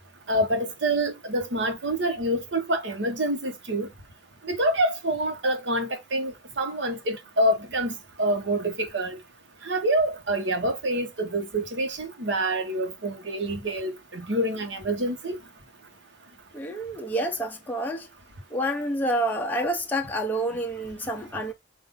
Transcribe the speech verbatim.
Uh, but still, the smartphones are useful for emergencies too. Without your phone, uh, contacting someone it uh, becomes uh, more difficult. Have you uh, ever faced the situation where your phone really helped during an emergency? Mm, yes, of course. Once uh, I was stuck alone in some